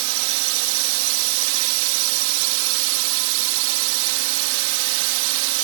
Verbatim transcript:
(no speech)